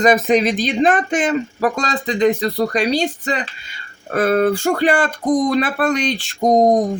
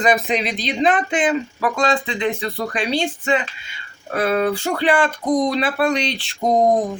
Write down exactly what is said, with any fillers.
За все від'єднати, покласти десь у сухе місце, в шухлядку, на поличку,